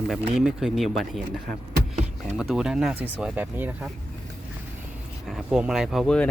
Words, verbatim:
แบบนี้ไม่เคยมีอุบัติเหตุนะครับแผงประตูด้านหน้าสวยๆแบบนี้นะครับพวงมาลัยพาวเวอร์